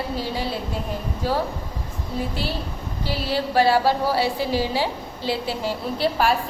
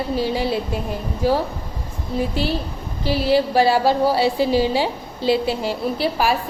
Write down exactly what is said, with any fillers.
निर्णय लेते हैं, जो नीति के लिए बराबर हो ऐसे निर्णय लेते हैं। उनके पास